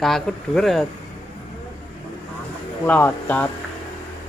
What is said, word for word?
Cả có thứ là lọt chặt